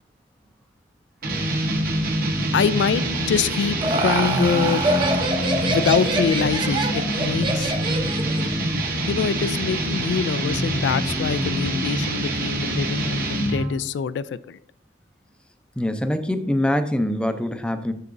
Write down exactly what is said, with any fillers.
I might just keep crying uh, without realizing it makes, you know, it is making me nervous, and that's why communication between the living and dead is so difficult. Yes, and I keep imagining what would happen